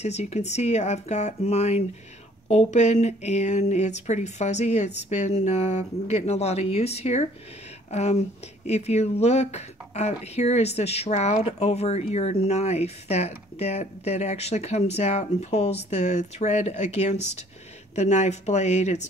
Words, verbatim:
As you can see, I've got mine open and it's pretty fuzzy. It's been uh, getting a lot of use here. Um, if you look, uh, here is the shroud over your knife that, that, that actually comes out and pulls the thread against the knife blade. It's